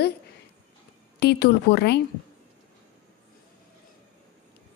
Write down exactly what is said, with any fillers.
Tea தூள் போடுறேன்.